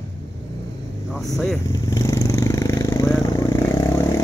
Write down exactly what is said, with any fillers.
Nossa, aí. Moeda bonita, bonita.